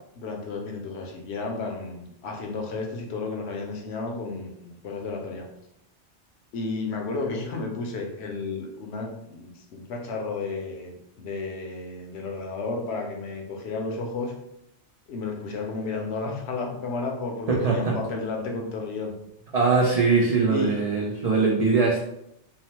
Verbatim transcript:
durante dos minutos o así. Y era en plan, haciendo gestos y todo lo que nos habían enseñado con cosas de oratoria. Y me acuerdo que yo me puse el, una, un cacharro de, de, del ordenador para que me cogiera los ojos y me los pusiera como mirando a la, a la cámara porque tenía un papel delante con todo el guión. Ah, sí, sí, lo, de, lo de la envidia es